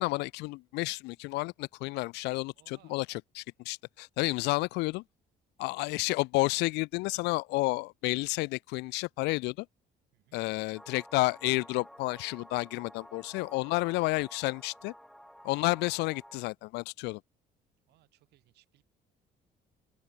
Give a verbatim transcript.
Ne bana iki bin beş yüz mü iki bin dolarlık ne coin vermişlerdi, onu tutuyordum, o da çökmüş gitmişti. Tabii imzana koyuyordun. A- şey, o borsaya girdiğinde sana o belli sayıda coin işte para ediyordu. Ee, direkt daha airdrop falan şu bu daha girmeden borsaya. Onlar bile bayağı yükselmişti. Onlar bile sonra gitti zaten. Ben tutuyordum. Aa, çok ilginç.